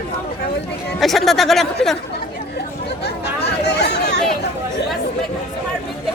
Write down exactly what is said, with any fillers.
Ay, saan tatagalan ko sila?